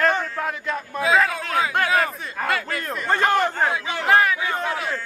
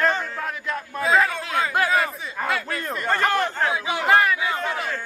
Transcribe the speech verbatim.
Everybody got money. I will.